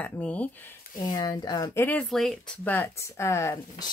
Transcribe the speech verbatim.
at me. And um, it is late, but um,